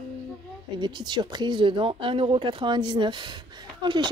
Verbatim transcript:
avec des petites surprises dedans. un euro quatre-vingt-dix-neuf. Oh,